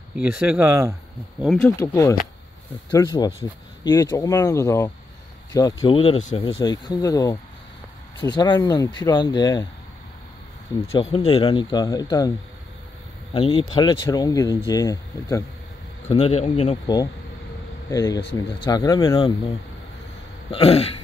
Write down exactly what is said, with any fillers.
이게 쇠가 엄청 두꺼워요. 들 수가 없어요. 이게 조그마한 거도 겨우 들었어요. 그래서 이 큰 거도 두 사람이면 필요한데 지금 제가 혼자 일하니까 일단 아니면 이 팔레채로 옮기든지 일단 그늘에 옮겨 놓고 해야 되겠습니다. 자, 그러면은 뭐